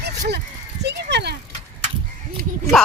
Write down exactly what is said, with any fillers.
চিনি ফেলা